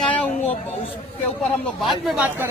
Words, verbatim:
आया हूँ, उसके ऊपर हम लोग बाद में बात करें।